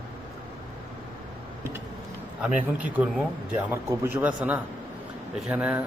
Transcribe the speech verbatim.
আমি এখন কি করবো যে আমার কপি চোপ আছে না, এখানে